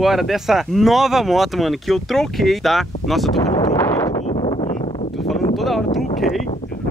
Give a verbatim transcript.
Agora dessa nova moto, mano, que eu troquei, tá? Nossa, eu tô falando troquei, tô, tô falando toda hora, troquei.